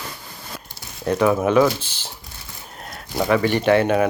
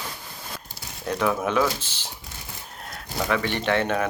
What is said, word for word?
Ito mga lods, nakabili tayo ng